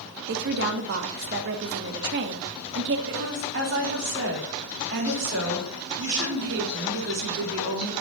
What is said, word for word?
They threw down the box that represented a train and kicked it. As I have said, and if so, you shouldn't hate him because he did the only